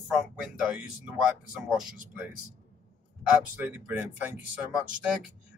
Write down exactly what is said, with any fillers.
front window using the wipers and washers, please. Absolutely brilliant. Thank you so much, Stig.